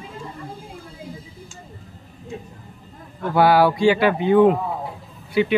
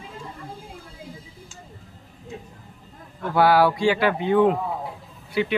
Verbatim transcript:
Wow কি একটা view.